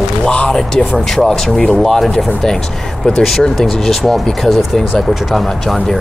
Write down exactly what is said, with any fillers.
a lot of different trucks and read a lot of different things. But there's certain things that just won't because of things like what you're talking about, John Deere.